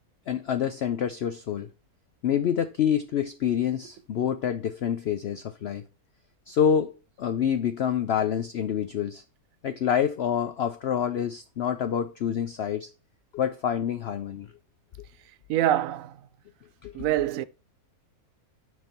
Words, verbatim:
and other centers your soul. Maybe the key is to experience both at different phases of life. So uh, we become balanced individuals. Like life, uh, after all, is not about choosing sides, but finding harmony. Yeah, well said.